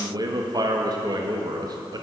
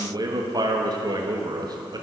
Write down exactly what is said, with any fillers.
wave of fire was going over us, but